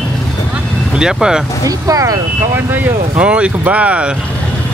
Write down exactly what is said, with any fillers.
Beli apa? Iqbal, kawan saya. Oh, Iqbal.